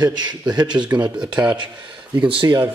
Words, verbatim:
hitch, the hitch is going to attach. You can see I've